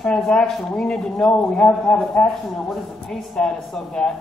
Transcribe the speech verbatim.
transaction, we need to know, we have to have a tax in there, what is the pay status of that